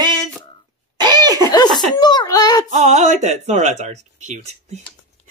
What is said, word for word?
And... Snortlets! Oh, I like that. Snortlets are cute.